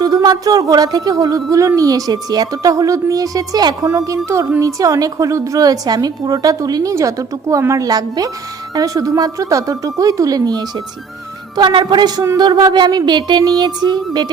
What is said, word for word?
শুধুমাত্র ওর গোড়া থেকে হলুদগুলো নিয়ে এসেছি, এতটা হলুদ নিয়ে এসেছি। এখনও কিন্তু ওর নিচে অনেক হলুদ রয়েছে, আমি পুরোটা তুলিনি, যতটুকু আমার লাগবে আমি শুধুমাত্র ততটুকুই তুলে নিয়ে এসেছি। তো আনার পরে সুন্দরভাবে আমি বেটে নিয়েছি। বেটে